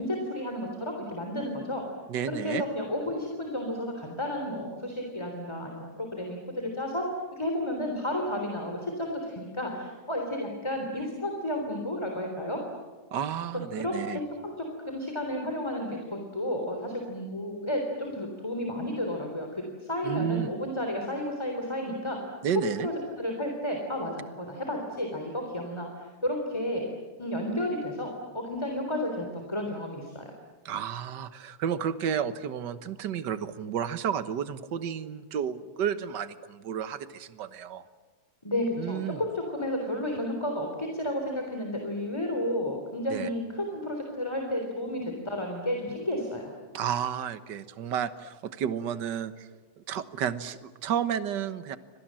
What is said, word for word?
문제풀이 하는 것처럼 이렇게 만드는 거죠. 그렇게 해서 네네. 그냥 오 분 십 분 정도 써서 간단한 뭐 수식이라든가 아니면 프로그래밍 코드를 짜서 이렇게 해 보면은 바로 답이 나오고 채점도 되니까 어 이제 약간 인스턴트형 공부라고 할까요? 아 그래서 그런 게 네네. 쪼끔 쪼끔 시간을 활용하는 게 그것도 어 사실 공부에 좀 도 도움이 많이 되더라고요. 그 쌓이면은 오 음. 분짜리가 쌓이고 쌓이고 쌓이니까 사진 네네. 프로젝트를 할 때 '아 맞아. 저거 나 해 봤지. 나 이거 기억나.' 요렇게 음 연결이 돼서 어 굉장히 효과적이었던 그런 경험이 있어요. 아. 그러면 그렇게 어떻게 보면 틈틈이 그렇게 공부를 하셔 가지고 좀 코딩 쪽을 좀 많이 공부를 하게 되신 거네요. 네 그쵸. 음. 쪼끔 쪼끔 해서 '별로 이건 효과가 없겠지.'라고 생각했는데 의외로 네. 굉장히 큰 프로젝트를 할 때 도움이 됐다라는 게 좀 신기했어요. 아 이렇게 정말 어떻게 보면은 처 그냥 시 처음에는 그냥